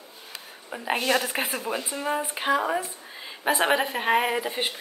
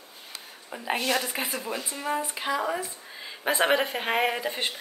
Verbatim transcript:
Und eigentlich auch das ganze Wohnzimmer ist Chaos. Was aber dafür, dafür spricht,